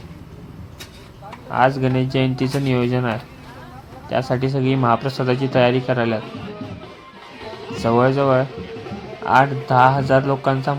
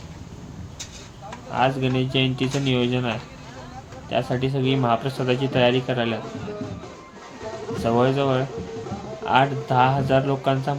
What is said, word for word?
आज गणेश जयंतीचं नियोजन आहे, त्यासाठी सगळी महाप्रसादाची तयारी करायला. जवळजवळ आठ दहा हजार लोकांचा